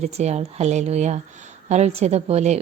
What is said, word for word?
വിളിച്ചയാൾ hallelujah അരുൾ ചെയ്ത പോലെ